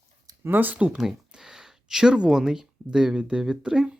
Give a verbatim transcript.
Наступний червоний дев'ять дев'ять три.